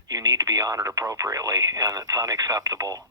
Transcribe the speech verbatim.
you need to be honored appropriately, and it's unacceptable